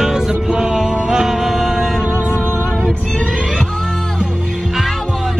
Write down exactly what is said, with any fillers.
apart. I wanna